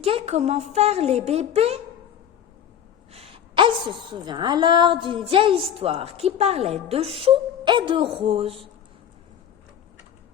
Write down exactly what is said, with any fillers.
Comment faire les bébés? Elle se souvient alors d'une vieille histoire qui parlait de choux et de roses.